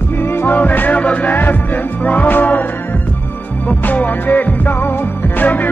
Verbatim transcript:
King of the everlasting throne. Before I'm dead and gone, tell me